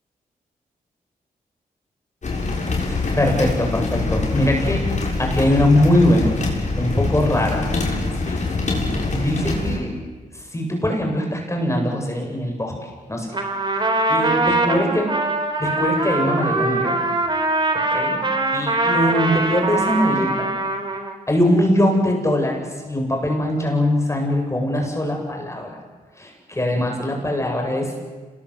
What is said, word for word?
Perfecto, perfecto. Mira que aquí hay una muy buena, un poco rara. Dice que si tú, por ejemplo, estás caminando, José, en el bosque, no sé, y descubres que, descubres que hay una maleta negra, ¿ok? Y en el interior de esa maleta hay un millón de dólares y un papel manchado en sangre con una sola palabra, que además la palabra es